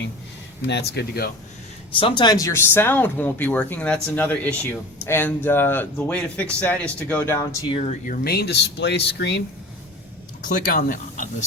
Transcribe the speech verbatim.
and that's good to go. Sometimes your sound won't be working, and that's another issue. And uh, the way to fix that is to go down to your, your main display screen, click on the, on the